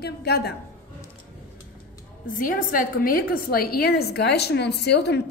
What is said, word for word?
gadam. Ziemassvētku mirklis, lai ienes gaišumu un siltumu